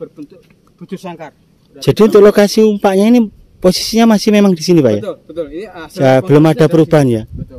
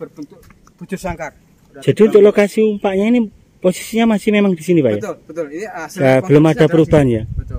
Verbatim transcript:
berbentuk bujur sangkar. Jadi untuk lokasi umpaknya ini posisinya masih memang di sini, Pak? Betul, ya? Betul. Ini hasil belum ada perubahan ya? Betul.